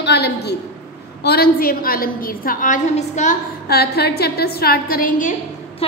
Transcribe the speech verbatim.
आलमगीर, औरंगजेब आलमगीर था। आज हम इसका थर्ड चैप्टर स्टार्ट करेंगे।